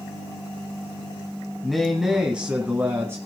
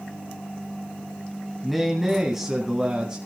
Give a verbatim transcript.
"Nay, nay," said the lads,